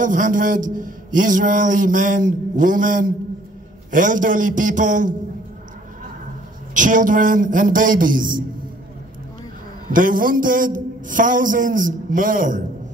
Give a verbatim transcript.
twelve hundred Israeli men, women, elderly people, children and babies. They wounded thousands more.